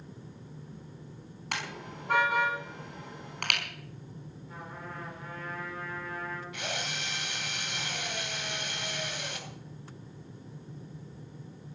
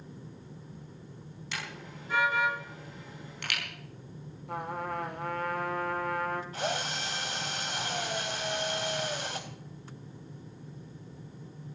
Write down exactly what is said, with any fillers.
(no speech)